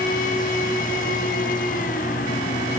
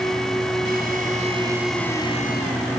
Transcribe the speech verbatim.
(no speech)